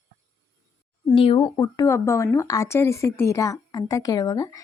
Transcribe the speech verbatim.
ನೀವು ಹುಟ್ಟುಹಬ್ಬವನ್ನು ಆಚರಿಸಿದ್ದೀರಾ ಅಂತ ಕೇಳುವಾಗ